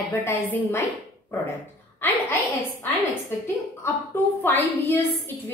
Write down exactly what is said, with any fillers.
advertising my product, and I ex I am expecting up to five years it will